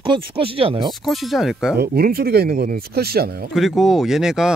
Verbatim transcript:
스컷, 스컷이지 않아요? 스컷이지 않을까요? 어, 울음소리가 있는 거는 스컷이지 않아요? 그리고 얘네가